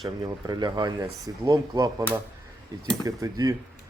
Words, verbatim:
В нього прилягання з сідлом клапана, і тільки тоді